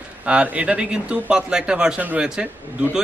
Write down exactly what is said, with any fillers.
আর এটারই কিন্তু পাতলা একটা ভার্সন রয়েছে, দুটো